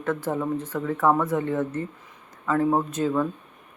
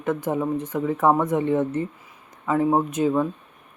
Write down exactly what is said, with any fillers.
झालं म्हणजे सगळी कामं झाली आधी आणि मग जेवण.